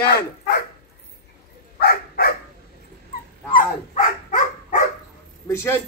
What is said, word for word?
تعال تعال مش انت